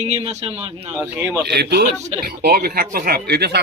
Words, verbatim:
শিঙি মাছ মাছ না, শিঙি মাছ এইটো অবিষাক্ত সাপ। এইটো